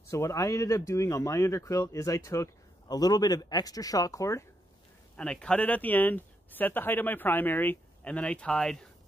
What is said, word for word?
So what I ended up doing on my underquilt is I took a little bit of extra shot cord and I cut it at the end, set the height of my primary, and then I tied